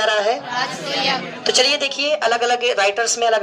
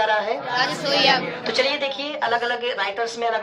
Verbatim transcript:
रहा है। तो चलिए देखिए अलग अलग राइटर्स में अलग